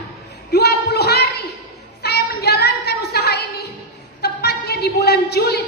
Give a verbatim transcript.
dua puluh hari saya menjalankan usaha ini, tepatnya di bulan Juli